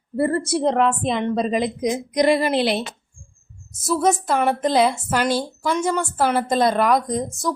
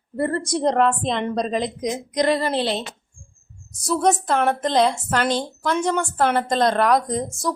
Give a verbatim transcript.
விருச்சிக ராசி அன்பர்களுக்கு கிரகநிலை சுகஸ்தானத்துல சனி, பஞ்சமஸ்தானத்துல ராகு,